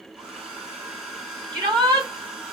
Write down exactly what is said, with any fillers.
Get off!